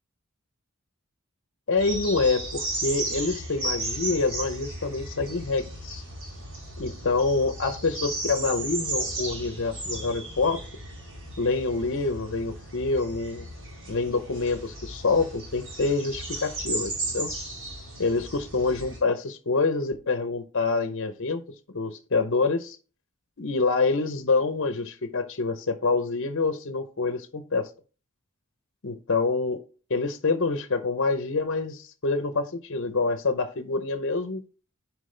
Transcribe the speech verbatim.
É e não é, porque eles têm magia e as magias também seguem regras. Então, as pessoas que analisam o universo do Harry Potter, leem o livro, veem o filme, veem documentos que soltam, tem que ter justificativa, entendeu? Eles costumam juntar essas coisas e perguntar em eventos para os criadores, e lá eles dão uma justificativa se é plausível ou se não for, eles contestam. Então, eles tentam justificar com magia, mas coisa que não faz sentido. Igual essa da figurinha mesmo,